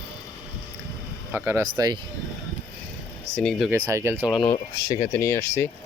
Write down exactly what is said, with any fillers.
ফাঁকা রাস্তায় স্নিগ্ধকে সাইকেল চালানো শেখাতে নিয়ে আসছি।